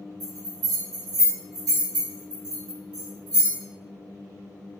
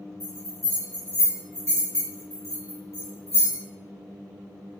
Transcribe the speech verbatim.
(no speech)